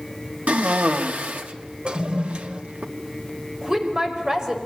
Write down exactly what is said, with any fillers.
Quit my presence.